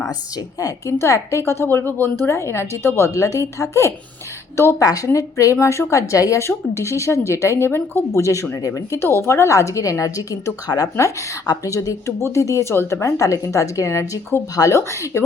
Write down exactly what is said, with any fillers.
আসছে। হ্যাঁ, কিন্তু একটাই কথা বলবো বন্ধুরা, এনার্জি তো বদলাতেই থাকে, তো প্যাশনেট প্রেম আসুক আর যাই আসুক, ডিসিশন যেটাই নেবেন খুব বুঝে শুনে নেবেন। কিন্তু ওভারঅল আজকের এনার্জি কিন্তু খারাপ নয়, আপনি যদি একটু বুদ্ধি দিয়ে চলতে পারেন তাহলে কিন্তু আজকের এনার্জি খুব ভালো। এবং